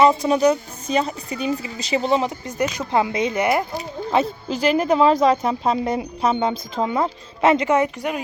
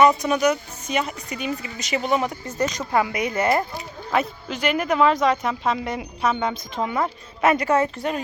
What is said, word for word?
Altına da siyah istediğimiz gibi bir şey bulamadık. Biz de şu pembeyle. Ay üzerinde de var zaten pembe, pembemsi tonlar. Bence gayet güzel uyuyor.